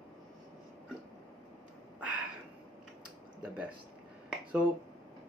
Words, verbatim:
The best. So